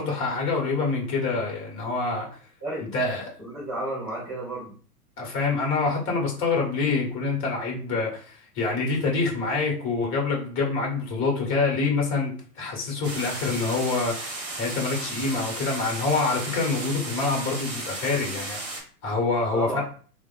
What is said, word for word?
برضه ح- حاجة قريبة من كده، يعني هو انت ايوه، الواحد عمل معاه كده برضه. فاهم. انا حتى انا بستغرب ليه يكون انت لعيب يعني ليه تاريخ معاك وجاب لك جاب معاك بطولات وكده، ليه مثلا تحسسه في الاخر ان هو يعني انت مالكش قيمه او كده، مع ان هو على فكره إن وجوده في الملعب برضه بيبقى فارق يعني. هو هو اه،